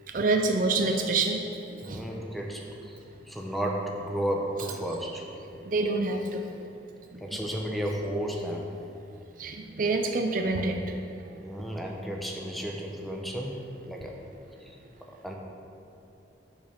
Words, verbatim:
or else emotional expression. Mhm. Kids should not grow up too fast. They don't have to. Like social media force them. Parents can prevent it. Mhm. And kids imitate influencer. Like uh, and